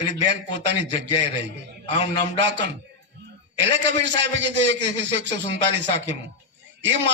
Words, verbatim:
એની બેન પોતાની જગ્યાએ રહી ગઈ. આમ નમડાકન એટલે કબીર સાહેબે કીધું એકસો સુડતાલીસ સાખીનું એ